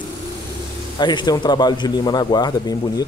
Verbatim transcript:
A gente tem um trabalho de lima na guarda, bem bonito.